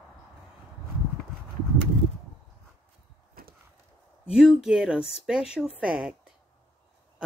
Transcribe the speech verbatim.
You get a special fact